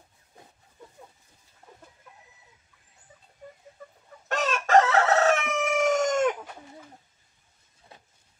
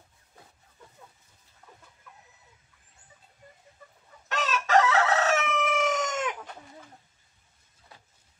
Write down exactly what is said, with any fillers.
(no speech)